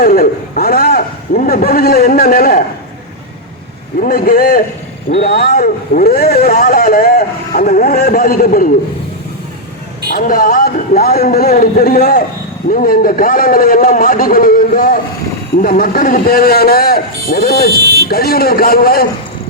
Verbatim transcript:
ஆனா இந்த பகுதியில என்ன நிலை, இன்னைக்கு ஒரு ஆள் ஒரே ஒரு ஆளால அந்த ஊரே பாதிக்கப்படுது. அந்த ஆள் யார் என்பது உங்களுக்கு தெரியும். நீங்க இந்த காலங்களை எல்லாம் மாற்றிக்கொள்ள வேண்டும். இந்த மக்களுக்கு தேவையான முதல்ல கழிவுநீர் கால்வாய்